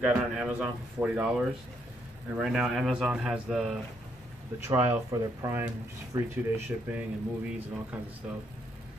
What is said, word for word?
Got it on Amazon for forty dollars, and right now Amazon has the the trial for their Prime, which is free two day shipping and movies and all kinds of stuff.